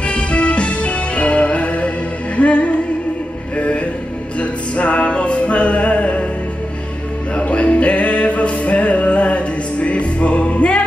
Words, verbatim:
In the time of my life, now I never felt like this before. Never